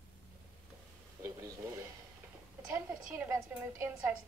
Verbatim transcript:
Nobody's moving. The ten fifteen event's been moved inside to